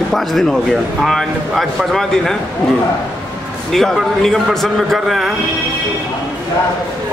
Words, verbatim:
पाँच दिन हो गया। हाँ आज पाँचवा दिन है जी। निगम निगम परिषद में कर रहे हैं।